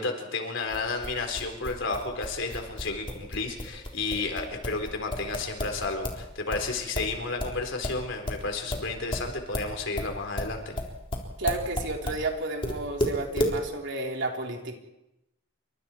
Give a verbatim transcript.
Tengo una gran admiración por el trabajo que haces, la función que cumplís y espero que te mantengas siempre a salvo. ¿Te parece si seguimos la conversación? Me, me pareció súper interesante, podríamos seguirla más adelante. Claro que sí, otro día podemos debatir más sobre la política.